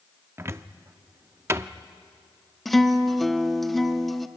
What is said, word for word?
(no speech)